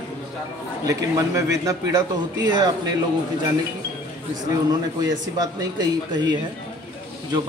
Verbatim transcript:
लेकिन मन में वेदना पीड़ा तो होती है अपने लोगों के जाने की, इसलिए उन्होंने कोई ऐसी बात नहीं कही कही है जो